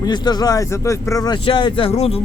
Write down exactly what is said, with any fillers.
уничтожається, тобто превращається ґрунт в